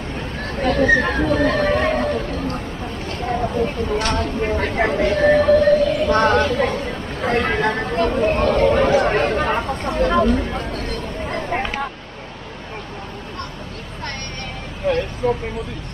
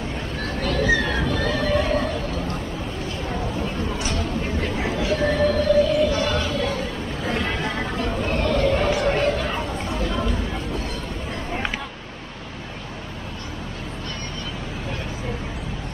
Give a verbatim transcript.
It's so